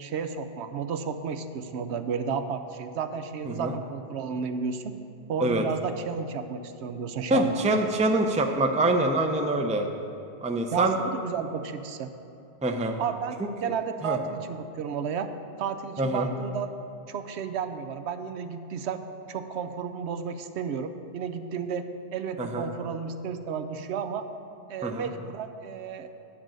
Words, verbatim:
şeye sokmak, moda sokma istiyorsun o da böyle daha farklı şey. Zaten şehir zaten konfor alanındayım diyorsun. Orada evet. biraz da challenge yapmak istiyorum diyorsun. Şey challenge, challenge yapmak aynen aynen öyle. Hani ya sen... Aslında da güzel bakış açısı. Abi ben Çünkü... genelde tatil için bakıyorum olaya. Tatil için baktığımda çok şey gelmiyor bana. Ben yine gittiysem çok konforumu bozmak istemiyorum. Yine gittiğimde elbette konfor alanım ister istemez düşüyor ama e, mecburen e,